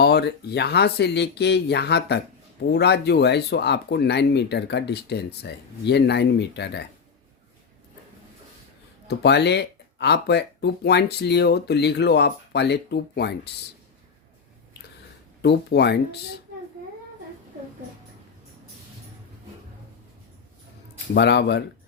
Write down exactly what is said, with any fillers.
और यहाँ से लेके यहाँ तक पूरा जो है सो आपको नाइन मीटर का डिस्टेंस है, ये नाइन मीटर है। तो पहले आप टू पॉइंट्स लिए हो तो लिख लो आप पहले टू पॉइंट्स टू पॉइंट्स बराबर